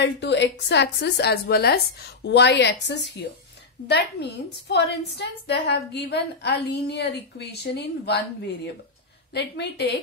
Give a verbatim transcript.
to x-axis as well as y-axis here. That means, for instance, they have given a linear equation in one variable. Let me take